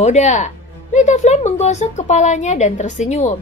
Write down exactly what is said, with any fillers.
Oda. Lita Flame menggosok kepalanya dan tersenyum.